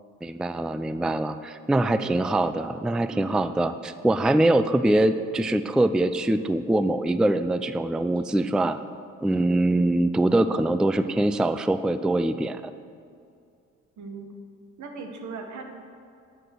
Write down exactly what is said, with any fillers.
明白了，明白了，那还挺好的，那还挺好的。我还没有特别就是特别去读过某一个人的这种人物自传，嗯，读的可能都是偏小说会多一点。嗯，那你除了看